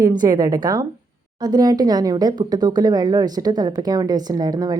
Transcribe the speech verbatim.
Steam ചെയ്തെടുക്കാം. അതിനായിട്ട് ഞാനിവിടെ പുട്ടുതൂക്കിൽ വെള്ളം ഒഴിച്ചിട്ട് തിളപ്പിക്കാൻ വേണ്ടി വെച്ചിട്ടുണ്ടായിരുന്നു.